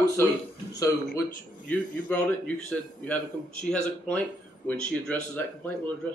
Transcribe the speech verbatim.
So, so what you you brought it? You said you have a she has a complaint. When she addresses that complaint, we'll address.